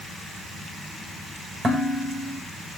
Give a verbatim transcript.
(no speech)